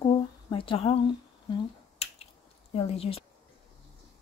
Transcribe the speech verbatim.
cua, mày cho không? Ừ. Giờ lý